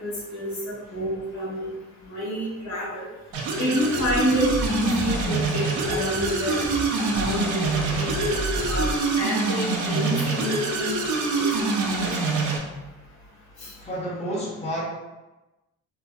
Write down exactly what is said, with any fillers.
still support from my travel. Did you find it easy to get around without complicated uh, average any security? For the most part,